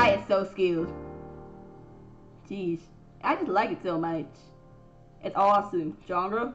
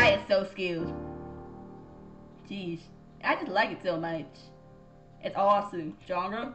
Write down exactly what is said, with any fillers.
It's so skilled. Jeez. I just like it so much. It's awesome. Genre?